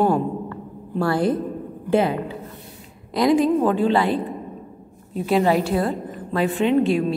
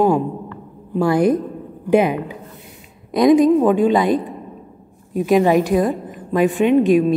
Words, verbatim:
mom, my dad. Anything what you like, you can write here. My friend gave me